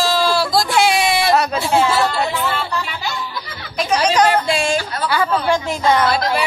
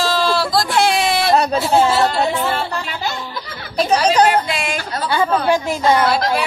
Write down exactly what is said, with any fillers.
Oh, good health! Oh, good health. Ikaw, ikaw. Happy birthday daw. Happy birthday.